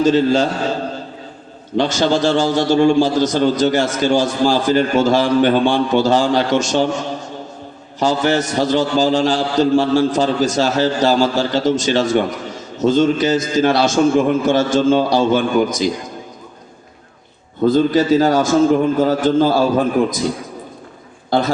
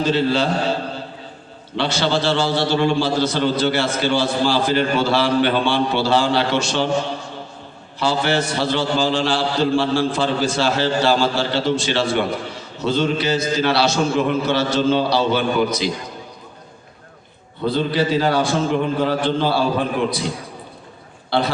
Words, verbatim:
আলহামদুলিল্লাহ নকশাবাজার রওজাতুল উলুম মাদ্রাসার উদ্যোগে আজকের ওয়াজ মাহফিলের প্রধান মেহমান প্রধান আকর্ষণ হাফেজ হযরত মাওলানা আব্দুল মান্নান ফারুকী সাহেব দামাত বারকাতুহু সিরাজগঞ্জ হুজুরকে তিনার আসন গ্রহণ করার জন্য আহ্বান করছি হুজুরকে তিনার আসন গ্রহণ করার জন্য আহ্বান করছি।